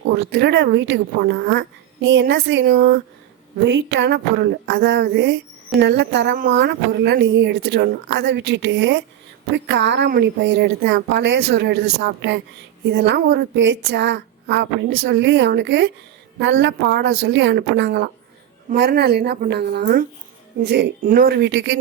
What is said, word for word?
ஒரு திருடன் வீட்டுக்கு போனால் நீ என்ன செய்யணும்? வெயிட்டான பொருள், அதாவது நல்ல தரமான பொருளை நீ எடுத்துகிட்டு வரணும். அதை விட்டுட்டு போய் காராமணி பயிர் எடுத்தேன், பழைய சோறு எடுத்து சாப்பிட்டேன், இதெல்லாம் ஒரு பேச்சா அப்படின்னு சொல்லி அவனுக்கு நல்ல பாடம் சொல்லி அனுப்புனாங்களாம். மறுநாள் என்ன பண்ணாங்களாம், சரி இன்னொரு வீட்டுக்கு